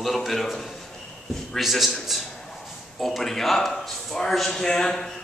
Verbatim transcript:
A little bit of resistance. Opening up as far as you can.